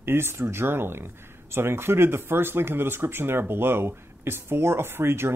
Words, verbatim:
is through journaling. So I've included the first link in the description there below is for a free journaling